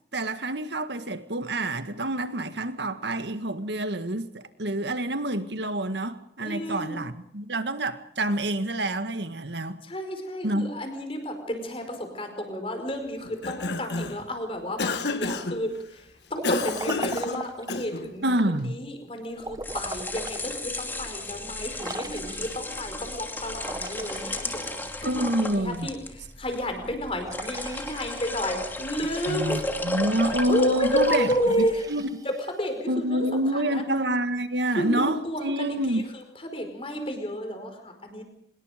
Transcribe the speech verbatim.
แต่ละครั้งที่เข้าไปเสร็จปุ๊บอ่าจะต้องนัดหมายครั้งต่อไปอีกหกเดือนหรือหรืออะไรนะหมื่นกิโลเนาะอะอืไรก่อนหลังม เราต้องกับจำเองซะแล้วถ้าอย่างนั้นแล้วใช่ใช่คืเนาะออันนี้นี่แบบเป็นแชร์ประสบการณ์ตรงเลยว่าเรื่องนี้คือต้องจำเองแล้วเอาแบบว่าบางทีอ่ะคือต้องจดเป็นไว้ไปด้วยว่าโอเคถึงอ่าวันนี้วันนี้คือไปยังไงก็คือต้องไปแล้วไม้ถึงไม่ถึงคือต้องไปต้องล็อกตลอดเลยเคือเป็นอย่างเงี้ยออที่ขยันไปหน่อยมีวินัยไปหน่อยลืมอ๋อเออพระเบรกแต่ผ้าเบรกนี่คือเรื่องสำคัญนะ อันตรายอ่ะคือรู้เนาะตัวจริกันอีกทีง คือผ้าเบรกไหม้ไปเยอะแล้วอะค่ะอันนี้